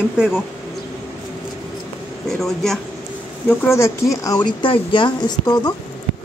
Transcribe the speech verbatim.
Pegó, pero ya, yo creo de aquí ahorita ya es todo.